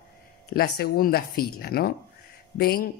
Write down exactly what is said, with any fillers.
la segunda fila, ¿no? Ven